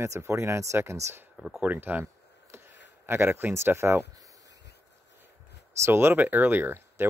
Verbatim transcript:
minutes and forty-nine seconds of recording time. I gotta clean stuff out. So a little bit earlier, there